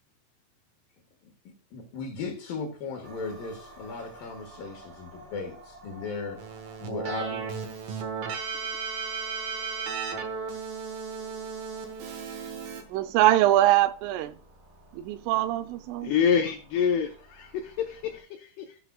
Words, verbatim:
we get to a point where there's a lot of conversations and debates, and there, what I Messiah, what happened? Did he fall off or something? Yeah, he did.